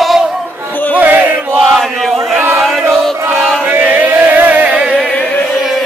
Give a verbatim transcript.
vuelvo a llorar otra vez.